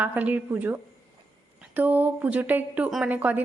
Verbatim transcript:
মা কালীর পুজো। তো পুজোটা একটু মানে কদিন